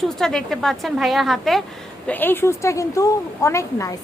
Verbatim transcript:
শুজটা দেখতে পাচ্ছেন ভাইয়ার হাতে, তো এই শুজটা কিন্তু অনেক নাইস,